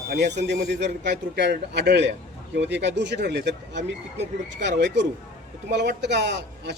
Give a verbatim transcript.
आणि या संधीमध्ये जर काय त्रुटी आढळल्या किंवा ते काय दोषी ठरले तर आम्ही तिथनं पुढे कारवाई करू. तुम्हाला वाटतं का